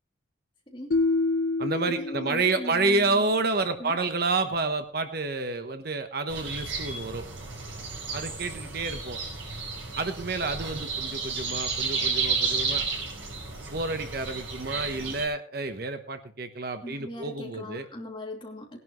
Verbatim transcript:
சரி. அந்த மாரி அந்த மழையோ மழையோட வர்ற பாடல்களா பா பாட்டு வந்து அத ஒரு லிஸ்ட் ஒண்ணு வரும். அத கேட்டுக்கிட்டே இருப்போம். அதுக்கு மேல அது வந்து கொஞ்சம் கொஞ்சமா, கொஞ்சம் கொஞ்சமா, கொஞ்சம் கொஞ்சமா போர் அடிக்க ஆரம்பிக்குமா, இல்ல ஏய் வேற பாட்டு கேட்கலாம் அப்படின்னு வேற போகும்போது கேட்கலாம். அந்த மாரி தோணும்.